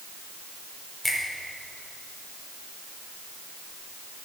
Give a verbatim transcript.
(no speech)